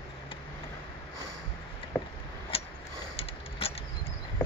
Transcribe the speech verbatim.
(no speech)